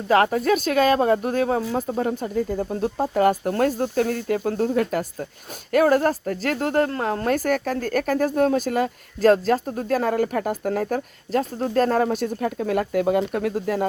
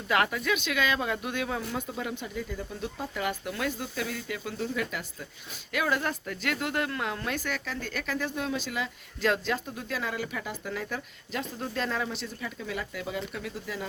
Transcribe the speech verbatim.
आता जर्सी गाय बघा दूध मस्त भरमसाठी देते पण दूध पातळ असतं, म्हैस दूध कमी देते पण दूध घट्ट असतं, एवढंच असतं. जे दूध म्हैस एखादी एखाद्याच दूध म्हशीला जास्त दूध देणाऱ्याला फॅट असतं, नाहीतर जास्त दूध देणाऱ्या म्हशीचं फॅट कमी लागतंय बघा, कमी दूध देणार